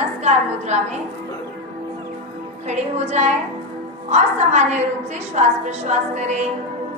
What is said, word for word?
नमस्कार मुद्रा में खड़े हो जाएं और सामान्य रूप से श्वास प्रश्वास करें।